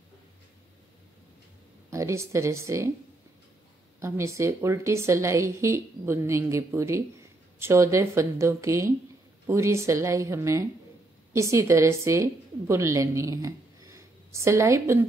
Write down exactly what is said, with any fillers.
और इस तरह से हम इसे उल्टी सिलाई ही बुनेंगे। पूरी चौदह फंदों की पूरी सिलाई हमें इसी तरह से बुन लेनी है। सिलाई बुन